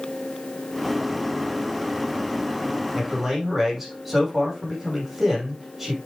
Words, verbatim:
After laying her eggs, so far from becoming thin, she